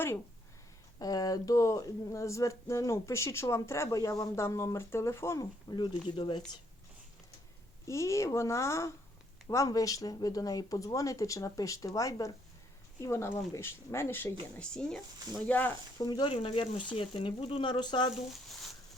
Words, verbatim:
До, ну, пишіть, що вам треба, я вам дам номер телефону, Люди Дідовець. І вона вам вийшли, ви до неї подзвоните чи напишете вайбер, і вона вам вийшла. У мене ще є насіння, але я помідорів, мабуть, сіяти не буду на розсаду,